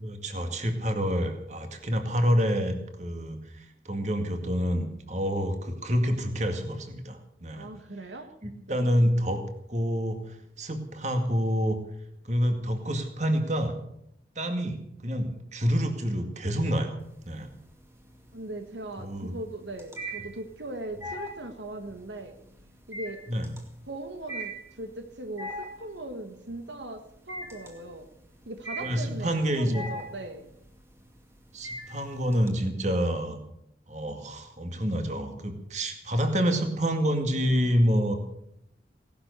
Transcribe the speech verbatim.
그렇죠. 칠, 팔월, 아, 특히나 팔월에 그 동경 교토는 어우, 그 그렇게 불쾌할 수가 없습니다. 네. 아, 그래요? 일단은 덥고 습하고 그리고 덥고 습하니까 땀이 그냥 주르륵 주르륵 계속 나요. 네. 근데 제가 그, 저도 네 저도 도쿄에 칠 월쯤에 가봤는데 이게 네. 더운 거는 둘째치고 습한 거는 진짜 습하더라고요. 이게 바다 네, 때문에 습한 게 습한 이제 거죠. 네. 습한 거는 진짜 어, 엄청나죠. 그 바다 때문에 습한 건지 뭐